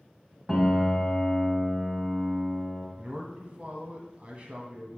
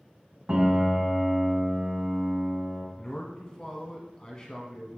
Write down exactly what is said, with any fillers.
In order to follow it, I shall be able